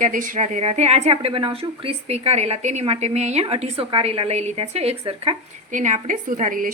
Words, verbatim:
રાધે રાધે રાધે આજે આપણે બનાવશું ક્રિસ્પી કારેલા। તેની માટે મેં અહીંયા અઢીસો કારેલા લઈ લીધા છે એક સરખા, તેને આપણે સુધારી લઈશું।